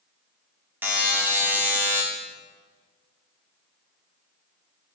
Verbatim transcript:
(no speech)